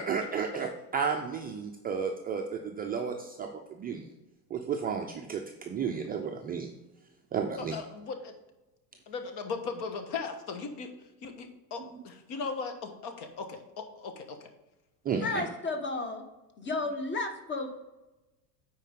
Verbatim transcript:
I mean uh, uh, the, the Lord's Supper, communion. What, what's wrong with you? Communion, that's what I mean. That's what I mean. Uh, uh, what, uh, but, but, but, but, Pastor, you, you, you, you, oh, you know what? Oh, okay, okay, oh, okay, okay. Mm-hmm. First of all, your lustful